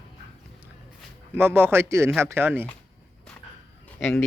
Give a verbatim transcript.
บ่บ่ค่อยจืดครับแถวนี้แอ่ง